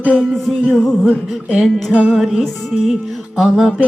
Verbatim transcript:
Benziyor entarisi ala